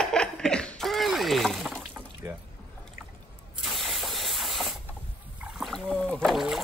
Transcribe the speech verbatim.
Really? Yeah. Whoa.